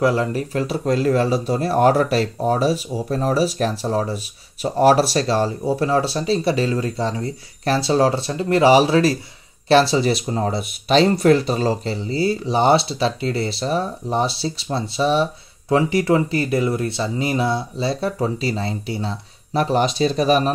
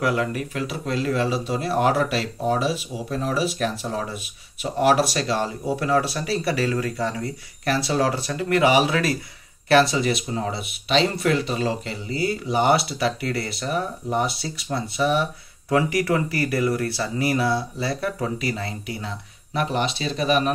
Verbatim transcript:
వెళ్ళండి. ఫిల్టర్కి వెళ్ళి వెళ్ళడంతోనే order type, orders, open orders, cancel orders. So ఆర్డర్సే కావాలి. ఓపెన్ ఆర్డర్స్ అంటే ఇంకా డెలివరీ కానివి, క్యాన్సల్ ఆర్డర్స్ అంటే మీరు ఆల్రెడీ క్యాన్సిల్ చేసుకున్న ఆర్డర్స్. టైం ఫిల్టర్లోకి వెళ్ళి లాస్ట్ థర్టీ డేసా, last six మంత్సా, twenty twenty deliveries అన్నీనా, లేక ట్వంటీ నైన్టీనా. నాకు లాస్ట్ ఇయర్ కదా అన్న